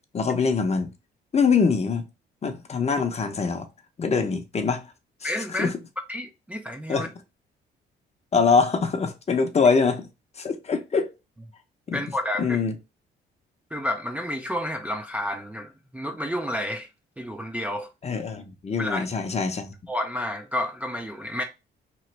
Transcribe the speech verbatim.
เราก็ไปเล่นกับมันแม่งวิ่งหนีมามันทำหน้ารำคาญใส่เราอะมันก็เดินหนีเป็นปะ เป็นเป็นวันนี้นิสัยแมวเลย อ๋อเหรอ เป็นทุกตัวใช่ไหม เป็นหมดอ่ะคืออืมคือแบบมันก็มีช่วงที่แบบรำคาญแบบนุชมายุ่งอะไรที่อยู่คนเดียวเออเออยุ่เวลางไงใช่ใช่ใช่ อ่อนมากก็ก็มาอยู่ในแม่